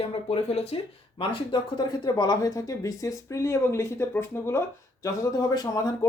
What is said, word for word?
আমরা পড়ে ফেলেছি। মানসিক দক্ষতার ক্ষেত্রে বলা হয়ে থাকে বিসিএস প্রিলি এবং লিখিত প্রশ্নগুলো যথাযথভাবে সমাধান